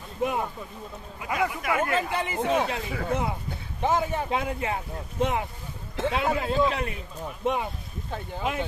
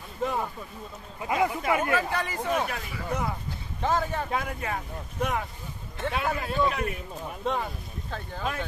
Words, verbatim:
હાલો super ઓગણચાલીસો ચાર હજાર ચાર હજાર દસ એકતાલીસો દસ